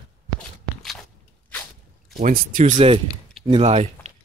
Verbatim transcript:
Wednesday, Tuesday, nilai.